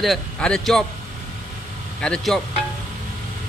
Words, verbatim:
ada ada chop ada chop